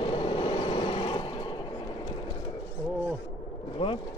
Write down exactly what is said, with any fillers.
О, два.